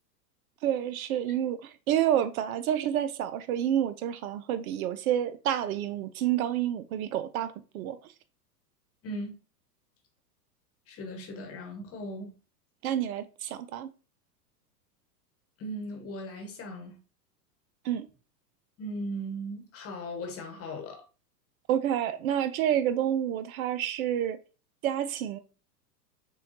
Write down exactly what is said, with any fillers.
对，是鹦鹉。因为我本来就是在想说，鹦鹉就是好像会比有些大的鹦鹉，金刚鹦鹉会比狗大很多。嗯，是的，是的。然后，那你来想吧。嗯，我来想，嗯嗯，好，我想好了。，OK，那这个动物它是家禽，